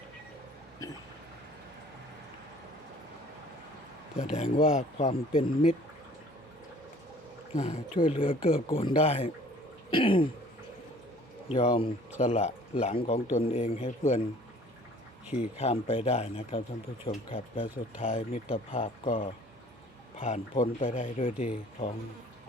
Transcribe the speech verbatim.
แสดงว่าความเป็นมิตรช่วยเหลือเกื้อกูลได้ ยอมสละหลังของตนเองให้เพื่อนขี่ข้ามไปได้นะครับท่านผู้ชมครับและสุดท้ายมิตรภาพก็ผ่านพ้นไปได้ด้วยดีของ